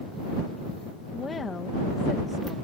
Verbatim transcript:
Well, said the Stork,